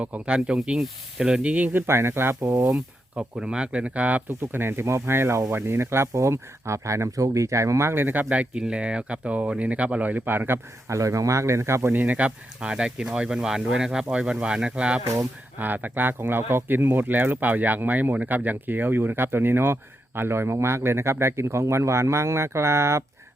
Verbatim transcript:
ของท่านจงยิ่งเจริญยิ่งขึ้นไปนะครับผมขอบคุณมากเลยนะครับทุกๆคะแนนที่มอบให้เราวันนี้นะครับผมพลายนำโชคดีใจมากๆเลยนะครับได้กินแล้วครับตัวนี้นะครับอร่อยหรือเปล่านะครับอร่อยมากๆเลยนะครับวันนี้นะครับได้กินอ้อยหวานๆด้วยนะครับอ้อยหวานๆนะครับผมตะกร้าของเราก็กินหมดแล้วหรือเปล่ายังไม่หมดนะครับยังเคี้ยวอยู่นะครับตัวนี้เนาะอร่อยมากๆเลยนะครับได้กินของหวานๆมั่งนะครับ